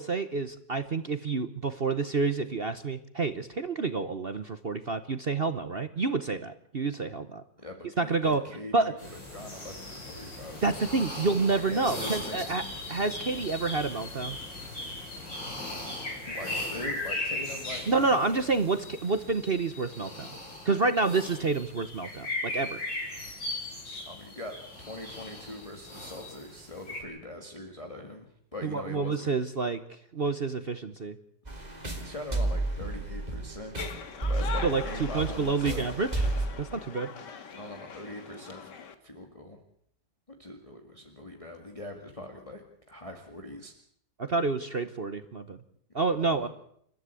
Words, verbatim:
say is I think if you, before the series, if you asked me, hey, is Tatum going to go eleven for forty-five? You'd say hell no, right? You would say that. You would say hell no. Yeah, he's not going to go, but that's the thing. You'll never know. Has, uh, has Katie ever had a meltdown? Like, like Tatum, like... No, no, no. I'm just saying what's what's been Katie's worst meltdown? Because right now this is Tatum's worst meltdown, like ever. Um, you got twenty twenty-two versus the Celtics. That was a pretty bad series out of him. But, you know, what, what was his like? What was his efficiency? He shot around like thirty-eight percent. But like two points below league average. That's not too bad. No, no, no, thirty-eight percent field goal, which is really, which is really bad. League average is probably like high forties. I thought it was straight forty. My bad. Oh no,